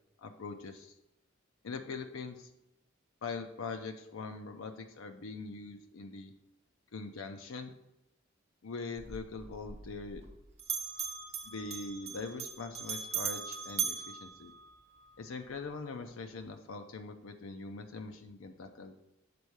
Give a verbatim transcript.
approaches. In the Philippines, pilot projects from robotics are being used in the conjunction with local volunteer. The diverse maximize courage and efficiency. It's an incredible demonstration of how teamwork between humans and machines can tackle